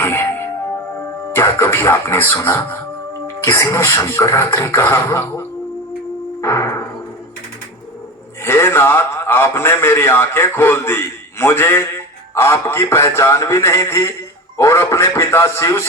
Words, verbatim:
क्या कभी आपने सुना किसी ने शंकर रात्रि कहा हो? हे नाथ, आपने मेरी आंखें खोल दी। मुझे आपकी पहचान भी नहीं थी और अपने पिता शिव